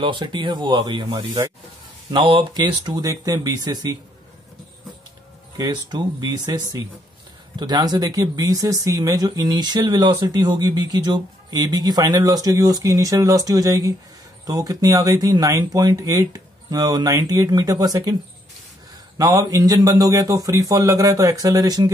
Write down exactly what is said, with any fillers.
Velocity है वो आ गई हमारी, राइट। नाउ अब केस टू देखते हैं, बी से सी। केस टू बी से सी, तो ध्यान से देखिए बी से सी में जो इनिशियल वेलोसिटी होगी बी की, जो ए बी की फाइनल वेलोसिटी होगी उसकी इनिशियल वेलोसिटी हो जाएगी। तो वो कितनी आ गई थी, nine point eight ninety eight metre पर सेकेंड। नाउ अब इंजन बंद हो गया तो फ्री फॉल लग रहा है, तो एक्सेलरेशन